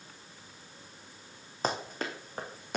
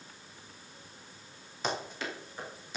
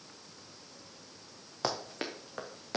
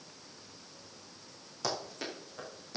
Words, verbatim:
(no speech)